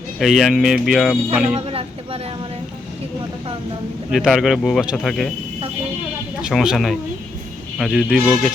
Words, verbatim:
এই ইয়াং মেয়ে বিয়া মানে রাখতে পারে আমারে ঠিকমতো খাওয়া দাওয়া, যে তার ঘরে বউ বাচ্চা থাকে সমস্যা নাই, আর যদি দুই বউকে